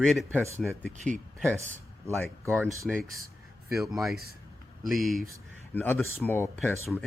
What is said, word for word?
Created PestNet to keep pests like garden snakes, field mice, leaves, and other small pests from